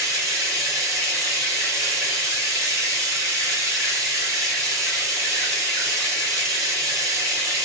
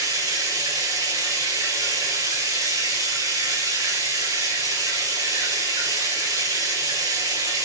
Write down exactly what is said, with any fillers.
(no speech)